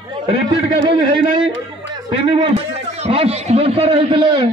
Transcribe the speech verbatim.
repeat केबे भी है नहीं तीन वर्ष फर्स्ट वर्ष होते